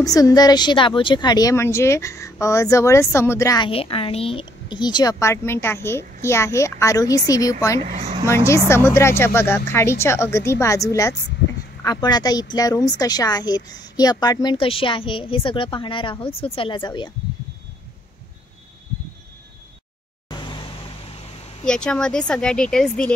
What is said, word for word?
खूप सुंदर अशी दाभोळची खाडी आहे, म्हणजे जवळच समुद्र आहे आणि ही जी अपार्टमेंट आहे ही आहे आरोही सी व्ह्यू पॉइंट, म्हणजे समुद्राच्या बघा खाडीच्या अगदी बाजूलाच आपण आता इथल्या रूम्स कशा आहेत, ही अपार्टमेंट कशी आहे हे सगळं पाहणार आहोत. सो चला जाऊया. याच्यामध्ये सगळ्या डिटेल्स दिले